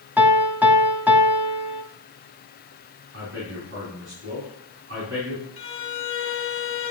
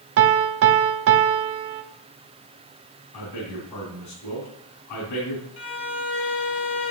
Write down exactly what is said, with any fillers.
I beg your pardon, Miss Quilt. I beg your...